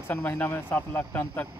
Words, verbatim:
महीना में सात लाख टन तक